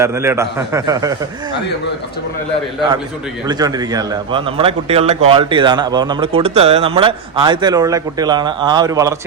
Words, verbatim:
വിളിച്ചോണ്ടിരിക്കുകയല്ലേ. അപ്പൊ നമ്മുടെ കുട്ടികളുടെ ക്വാളിറ്റി ഇതാണ്. അപ്പൊ നമ്മൾ കൊടുത്തത് നമ്മുടെ ആദ്യത്തെ ലോണിലെ കുട്ടികളാണ് ആ ഒരു വളർച്ച